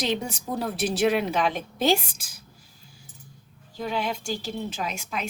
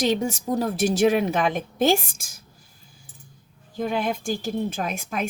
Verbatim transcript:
tablespoons of ginger and garlic paste. Here I have taken dry spices.